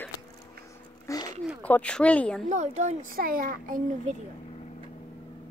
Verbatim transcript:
No. Quadrillion. No, don't say that in the video.